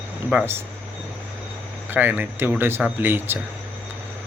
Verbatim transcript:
बस काय नाही, तेवढंच आपली इच्छा.